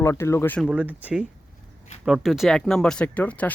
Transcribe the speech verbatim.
প্লটটির location বলে দিচ্ছি। প্লটটি হচ্ছে এক নম্বর সেক্টর চার